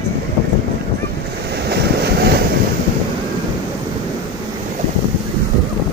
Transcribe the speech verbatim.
(no speech)